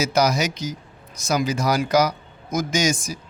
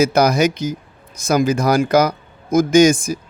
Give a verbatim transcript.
देता है कि संविधान का उद्देश्य